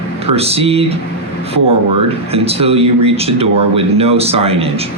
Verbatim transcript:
Proceed forward until you reach a door with no signage.